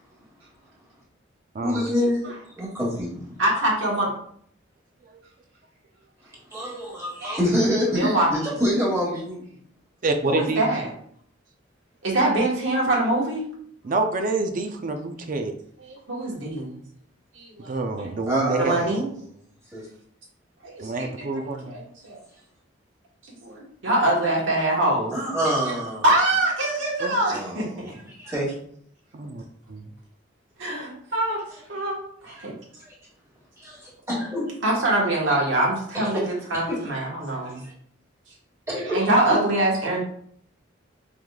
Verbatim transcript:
어, 예, ho capito. Did you put him on mute? That what is that? Is that Ben's hair from the movie? No, girl, that is D from the group chat. Who is D? Girl, the one uh, that money? The one that pulled report. Y'all ugly ass fat hoes. Uh-uh. Ah, get it. Take it. I'm starting being loud, y'all. I'm just having a good time tonight. I don't know. And y'all ugly ass air.